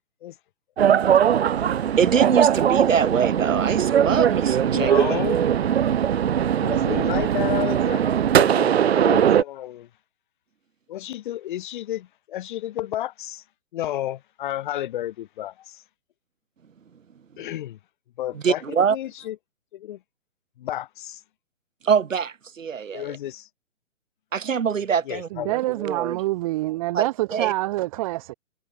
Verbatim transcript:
It's, it didn't used to be that way though. I used to love me some J. Cole. Um, was she do? Is she did? Uh, she did the box? No, uh, Halle Berry did box. But Did back in the what? day, she, she did box. Oh, Baps. Yeah, yeah, There yeah. was this. I can't believe that Yes, thing. that That was is my award. movie. Now a that's a day. childhood classic.